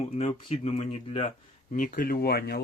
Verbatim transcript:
необхідну мені для нікелювання